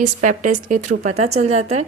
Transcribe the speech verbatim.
इस Pap test के through पता चल जाता है।